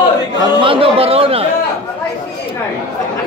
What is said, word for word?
Armando Barona.